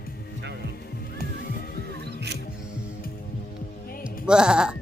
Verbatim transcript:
Ciao. Hey.